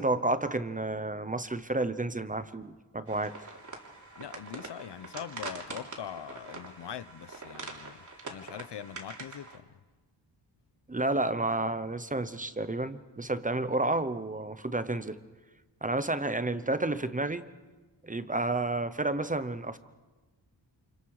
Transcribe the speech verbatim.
توقعاتك ان مصر الفرقة اللي تنزل معاه في المجموعات؟ لا دي صعب، يعني صعب اتوقع المجموعات، بس يعني انا مش عارف هي المجموعات نزلت ولا- لا لا، ما لسه ما نزلتش تقريبا، لسه بتعمل قرعة ومفروض هتنزل. انا مثلا يعني التلاتة اللي في دماغي يبقى فرقة مثلا من